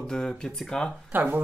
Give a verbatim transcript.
od piecyka. Tak, bo